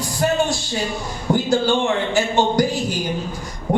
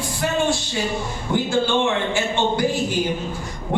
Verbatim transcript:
fellowship with the Lord and obey Him,